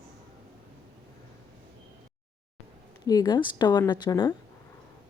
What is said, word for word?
ಈಗ ಸ್ಟವನ್ನು ಹಚ್ಚೋಣ.